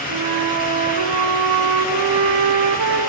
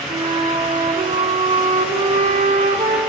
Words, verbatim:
(no speech)